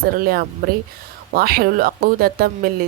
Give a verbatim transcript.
yassir li amri wahlul uqdatam min